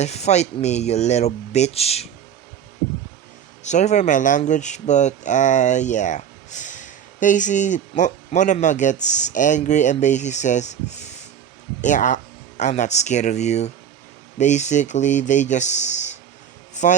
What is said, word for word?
Fight me, you little bitch. Sorry for my language, but, uh, yeah. Basically, Mo Monoma gets angry and basically says, yeah, I I'm not scared of you. Basically, they just